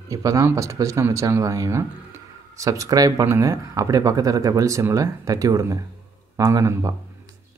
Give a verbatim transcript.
இப்போ தான் first first நம்ம சேனல் வாங்கிங்கன்னா சப்ஸ்கிரைப் பண்ணுங்கள், அப்படியே பக்கத்தில் இருக்க பெல் சிம்மில் தட்டி விடுங்க. வாங்க நண்பா.